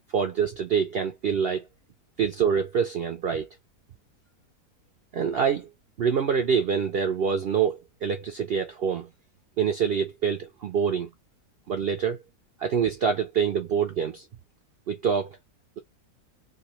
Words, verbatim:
for just a day can feel like feel so refreshing and bright. And I remember a day when there was no electricity at home. Initially, it felt boring, but later, I think we started playing the board games. We talked,